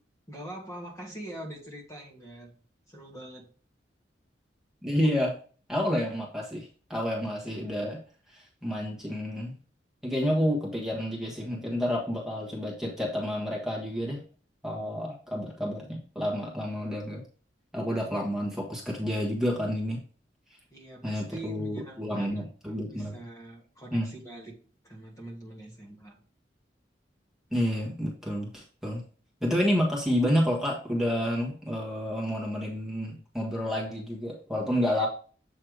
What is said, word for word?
Gak apa-apa, makasih ya udah ceritain kan. Seru banget. Iya, aku lah yang makasih. Aku yang masih udah mancing. Ya, kayaknya aku kepikiran juga sih. Mungkin ntar aku bakal coba chat-chat sama mereka juga deh. Oh, kabar-kabarnya. Lama-lama udah gak. Aku udah kelamaan fokus kerja juga kan ini. Iya, Hanya pasti perlu ulang menyenangkan waktu buat bisa mereka. Hmm. koneksi balik sama teman-teman S M A. Iya, betul, betul. Betul, ini makasih banyak loh Kak udah eh, mau nemenin ngobrol lagi juga. Walaupun nggak lah